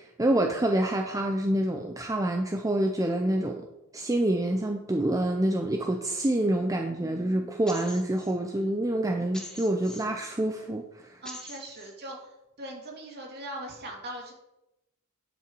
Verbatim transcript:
因为我特别害怕就是那种看完之后就觉得那种心里面像堵了那种一口气那种感觉，就是哭完了之后就那种感觉，就我觉得不大舒服。嗯，确实，就对，你这么一说就让我想到了之